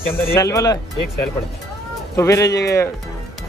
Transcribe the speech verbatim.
के अंदर सेल वाला एक सेल पड़ता है। तो फिर ये